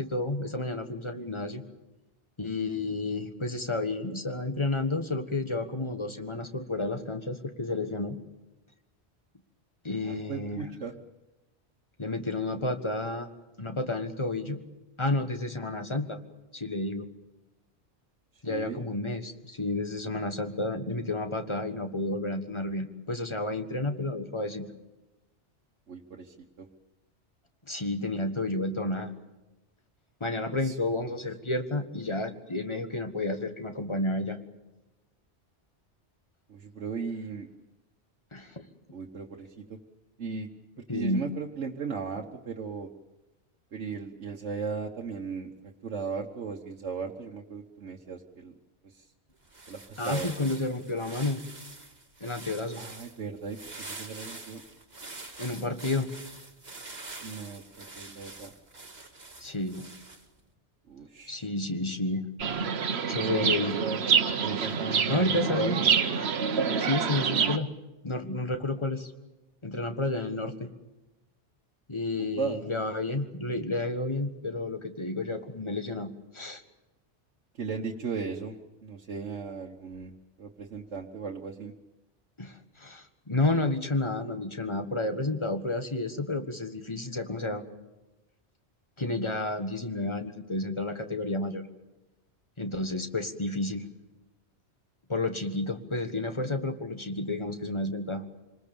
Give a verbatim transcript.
y todo. Esta mañana fuimos al gimnasio y pues estaba bien, estaba entrenando, solo que lleva como dos semanas por fuera de las canchas porque se lesionó. Ah, pues Y pucha. le metieron una patada, una patada en el tobillo. Ah, no, desde Semana Santa, sí le digo. Ya ya como un Sí. mes, sí, desde Semana Santa le metieron una patada y no pudo volver a entrenar bien. Pues o sea, va y entrena, pero suavecito. Uy, pobrecito. Sí, tenía el tobillo vuelto nada. Mañana, por ejemplo, vamos a hacer pierna y ya él me dijo que no podía hacer, que me acompañaba y ya. Uy, bro, y. Uy, pero pobrecito. Y porque yo sí me acuerdo que le entrenaba harto, pero. Pero y él, y él se había también fracturado harto o esguinzado harto. Yo me acuerdo que tú me decías que él, pues, que le ha Ah, pues costado. cuando se rompió la mano, el antebrazo, Ay, verdad, y por qué se le metió. en un partido. No, pues sí, la verdad. Sí, Uy, sí, sí, sí. Sobre... No, ahorita está bien. Sí, está en su escuela. No, no recuerdo cuál es. Entrena por allá en el norte. upa. Y le va bien, le, le ha ido bien, pero lo que te digo ya como me he lesionado. ¿Qué le han dicho de eso? No sé, a algún representante o algo así. No, no han dicho nada, no han dicho nada. Por ahí he presentado pruebas y esto, pero pues es difícil, sea como sea. Tiene ya diecinueve años, entonces entra a la categoría mayor. Entonces, pues difícil. Por lo chiquito. Pues él tiene fuerza, pero por lo chiquito digamos que es una desventaja.